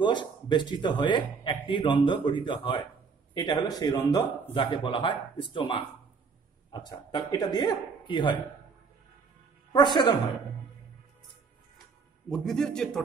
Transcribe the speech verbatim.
কোষ বেষ্টিত হয়ে একটি রন্ধ্র গঠিত হয়। এটা হলো সেই রন্ধ্র যাকে বলা হয় স্টোমা। আচ্ছা, তাহলে এটা দিয়ে কি হয়? প্রচ্ছেদন হয়। উদ্ভিদের যে